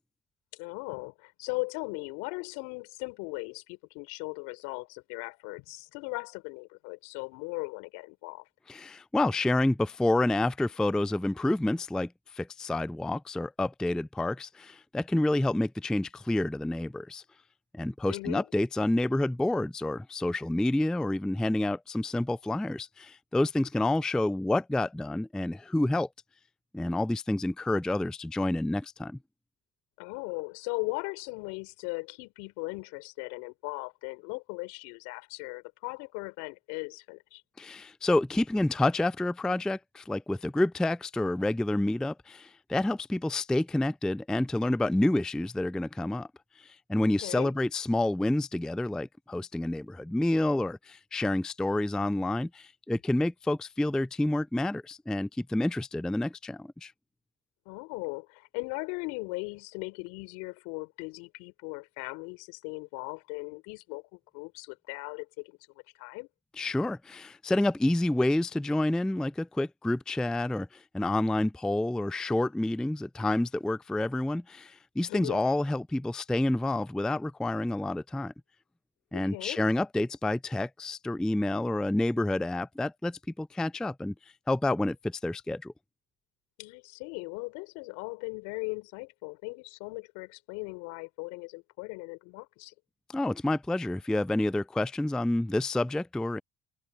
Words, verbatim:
Oh, so tell me, what are some simple ways people can show the results of their efforts to the rest of the neighborhood so more want to get involved? While sharing before and after photos of improvements like fixed sidewalks or updated parks, that can really help make the change clear to the neighbors. And posting Mm-hmm. updates on neighborhood boards or social media or even handing out some simple flyers. Those things can all show what got done and who helped. And all these things encourage others to join in next time. Oh, so what are some ways to keep people interested and involved in local issues after the project or event is finished? So, keeping in touch after a project, like with a group text or a regular meetup, that helps people stay connected and to learn about new issues that are going to come up. And when you Okay. celebrate small wins together, like hosting a neighborhood meal or sharing stories online, it can make folks feel their teamwork matters and keep them interested in the next challenge. Oh, and are there any ways to make it easier for busy people or families to stay involved in these local groups without it taking too much time? Sure. Setting up easy ways to join in, like a quick group chat or an online poll or short meetings at times that work for everyone. These things Mm-hmm. all help people stay involved without requiring a lot of time. And Okay. sharing updates by text or email or a neighborhood app that lets people catch up and help out when it fits their schedule. I see. Well, this has all been very insightful. Thank you so much for explaining why voting is important in a democracy. Oh, it's my pleasure. If you have any other questions on this subject or